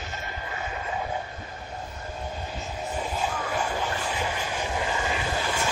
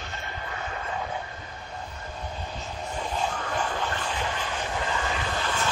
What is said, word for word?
(no speech)